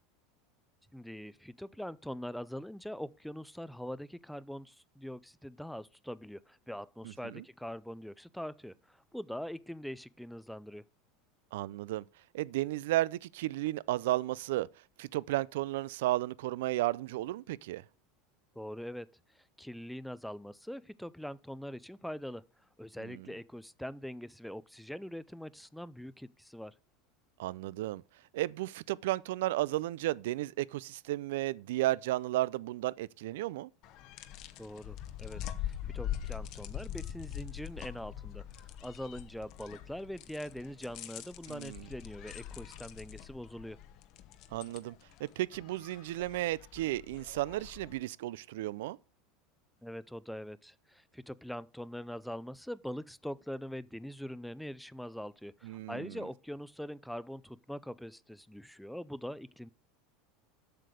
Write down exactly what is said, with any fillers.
Şimdi fitoplanktonlar azalınca okyanuslar havadaki karbondioksiti daha az tutabiliyor ve Hı hı. atmosferdeki karbondioksit artıyor. Bu da iklim değişikliğini hızlandırıyor. Anladım. E, denizlerdeki kirliliğin azalması fitoplanktonların sağlığını korumaya yardımcı olur mu peki? Doğru, evet. Kirliliğin azalması fitoplanktonlar için faydalı. Özellikle Hımm, ekosistem dengesi ve oksijen üretimi açısından büyük etkisi var. anladım. E, bu fitoplanktonlar azalınca deniz ekosistemi ve diğer canlılar da bundan etkileniyor mu? Doğru, evet. Fitoplanktonlar besin zincirinin en altında. Azalınca balıklar ve diğer deniz canlıları da bundan Hımm, etkileniyor ve ekosistem dengesi bozuluyor. anladım. E, peki bu zincirleme etki insanlar için de bir risk oluşturuyor mu? Evet, o da evet. Fitoplanktonların azalması balık stoklarını ve deniz ürünlerine erişimi azaltıyor. Ayrıca Hımm. okyanusların karbon tutma kapasitesi düşüyor. Bu da iklim